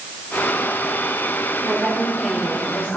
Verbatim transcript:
Rebecca Payne.